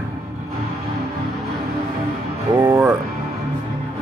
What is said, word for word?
or